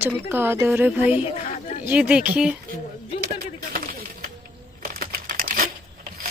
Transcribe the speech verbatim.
चमगादड़ है भाई, ये देखिए।